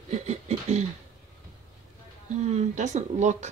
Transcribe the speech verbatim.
mm, doesn't look